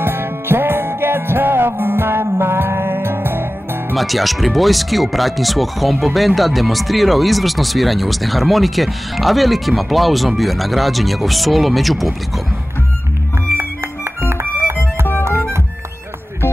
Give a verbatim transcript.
can't get off my mind. Matijaš Pribojski u pratnji svog kombo benda demonstrirao izvrsno sviranje usne harmonike, a velikim aplauzom bio je nagrađen njegov solo među publikom.